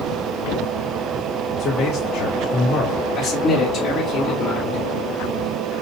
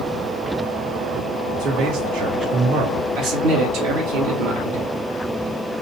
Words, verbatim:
Surveys the church in the world. I submit it to every king and monarch.